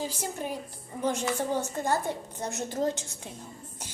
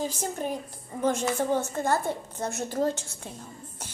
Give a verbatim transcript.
Всім привіт! Боже, я забула сказати, це вже друга частина.